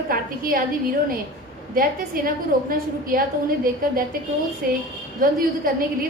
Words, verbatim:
कार्तिकेय आदि वीरों ने दैत्य सेना को रोकना शुरू किया तो उन्हें देखकर दैत्य क्रोध से द्वंद्व युद्ध करने के लिए